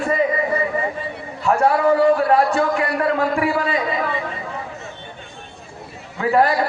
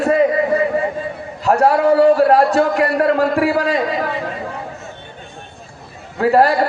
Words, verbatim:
से हजारों लोग राज्यों के अंदर मंत्री बने, विधायक